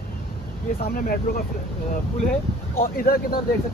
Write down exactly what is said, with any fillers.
ये सामने मेट्रो का पुल है और इधर की तरफ देख सकते